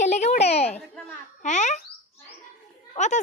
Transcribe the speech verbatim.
লেগে উড়ে, হ্যাঁ? অত